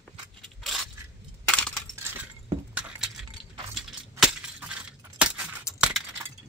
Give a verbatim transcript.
(no speech)